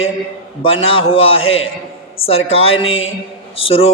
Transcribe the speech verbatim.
बना हुआ है। सरकार ने शुरू